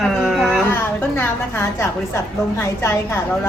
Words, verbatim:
สวัสดีค่ะต้นน้ำนะคะจากบริษัทลมหายใจค่ะเรา